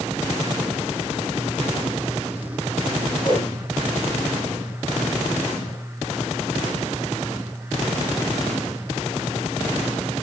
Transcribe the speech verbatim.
(no speech)